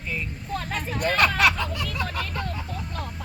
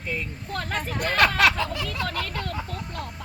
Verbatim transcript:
ขวดละสิบห้าบาทของพี่ตัวนี้ดื่มปุ๊บหรอ